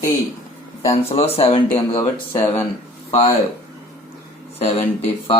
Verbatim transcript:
tea tense లో seventy ఉంది కాబట్టి సెవెన్ ఫైవ్ సెవెంటీ ఫైవ్